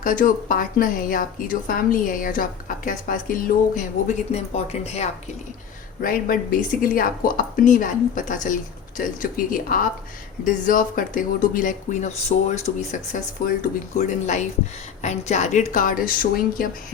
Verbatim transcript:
का जो पार्टनर है या आपकी जो फैमिली है या जो आप, आपके आसपास के लोग हैं वो भी कितने इंपॉर्टेंट है आपके लिए, राइट। बट बेसिकली आपको अपनी वैल्यू पता चल चल चुकी है कि आप डिज़र्व करते हो to be like queen of source, to be successful, to be good in life. And chariot card is showing कि अब